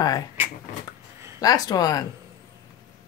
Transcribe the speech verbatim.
Alright. Last one.